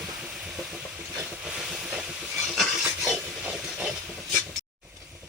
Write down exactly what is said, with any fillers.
(no speech)